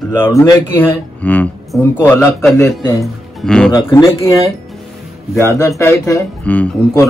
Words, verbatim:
लड़ने की हैं उनको अलग कर लेते हैं, जो रखने की हैं ज्यादा टाइट है उनको